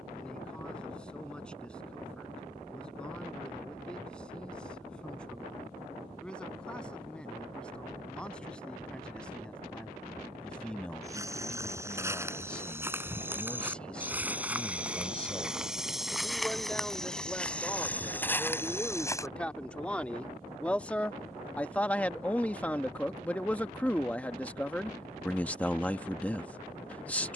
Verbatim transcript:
and a cause of so much discomfort, was gone where the wicked cease from troubling. There is a class of men in Bristol monstrously prejudiced against philanthropy. The female nor cease to oneself. If we run down this black dog now, there will be news for Captain Trelawney. Well, sir, I thought I had only found a cook, but it was a crew I had discovered. Bringest thou life or death?